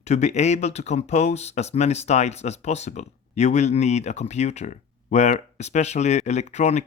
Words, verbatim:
To be able to compose as many styles as possible, you will need a computer, where especially electronic